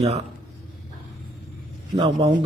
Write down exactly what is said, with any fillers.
နောက်ပေါင်း